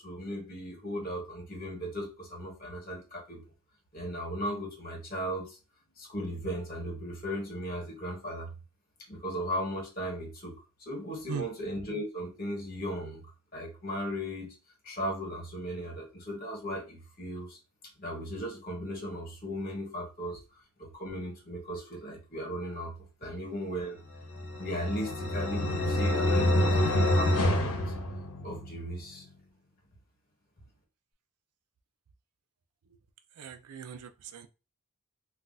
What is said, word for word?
to maybe hold out on giving birth just because I'm not financially capable, then I will now go to my child's school event and they'll be referring to me as the grandfather because of how much time it took. So people still want to enjoy some things young, like marriage, travel, and so many other things. So that's why it feels that way. So it's just a combination of so many factors, you know, coming in to make us feel like we are running out of time, even when realistically we will say that we're not taking half of the race. I agree one hundred percent.